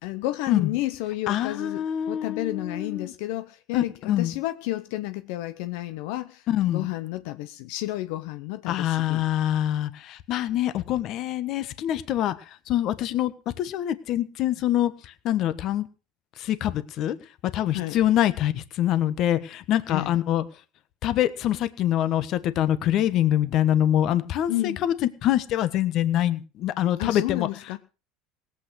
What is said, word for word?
あ、ご飯うん。にそういうおかずを食べるのがいいんですけど、やはうんりうん。私は気をつけなくてはいけないのは、ごうん。飯の食べ過ぎ白いご飯の食べ過ぎ。ああ、まあね、お米ね、好きな人は、その私の私はね、全然その、なんだろう、炭水化物は多分はい。必要ない体質なので、なんかあええ。の、食べそのさっきのあのおっしゃってたあのクレービングみたいなのも、あの炭うん。水化物に関しては全然ない、あのあ、そう食べてもなんですか？